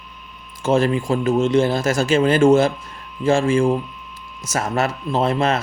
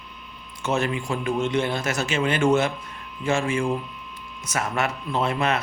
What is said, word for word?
ก็จะมีคนดูเรื่อยๆนะแต่สังเกตวันนี้ดูแล้วยอดวิวสามล้านน้อยมาก